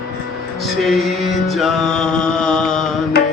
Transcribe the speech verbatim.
সেই জানে